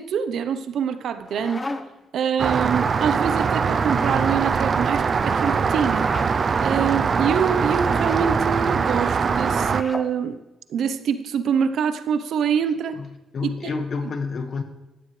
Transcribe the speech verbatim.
tudo, era um supermercado grande. Uh, às vezes até para comprar um eletrodoméstico aquilo que tinha. Uh, E eu, eu realmente gosto desse, desse tipo de supermercados que uma pessoa entra e Eu, tem. eu, eu, quando, eu quando